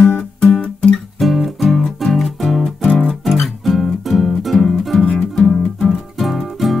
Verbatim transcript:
(no speech)